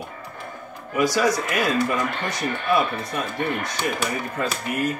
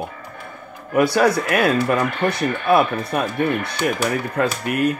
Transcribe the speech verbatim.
Well, it says end, but I'm pushing up and it's not doing shit. Do I need to press D?